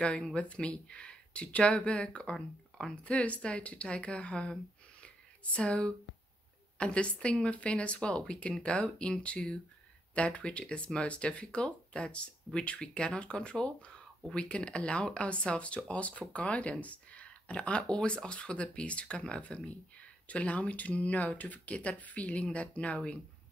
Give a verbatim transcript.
going with me to Joburg on, on Thursday to take her home. So, and this thing with Fen as well, we can go into that which is most difficult, that's which we cannot control, or we can allow ourselves to ask for guidance. And I always ask for the peace to come over me, to allow me to know, to get that feeling, that knowing